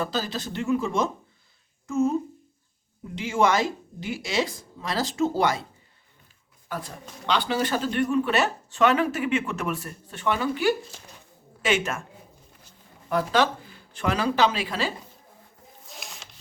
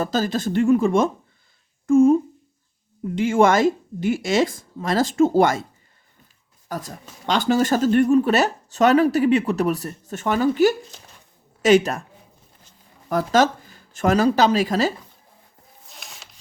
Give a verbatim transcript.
অর্থাৎ এটার সাথে দুই গুণ করব two D Y D x minus two Y. আচ্ছা, পাঁচ নংয়ের সাথে দুই গুণ করে ছয় নং থেকে বিয়োগ করতে বলছে, তো ছয় নং কি এইটা, অর্থাৎ ছয় নংটা আমরা এখানে